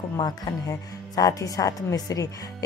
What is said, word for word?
माखन है, साथ ही साथ मिश्री।